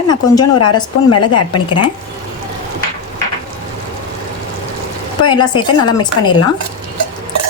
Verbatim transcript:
நான் கொஞ்சம் ஒரு அரை ஸ்பூன் மிளகு ஆட் பண்ணிக்கிறேன். இப்போ எல்லாம் சேர்த்து நல்லா மிக்ஸ் பண்ணிடலாம்.